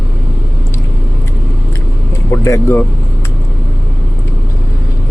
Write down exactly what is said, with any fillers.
బుడ్డ ఎగ్